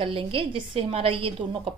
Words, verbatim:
कर लेंगे, जिससे हमारा ये दोनों कपड़े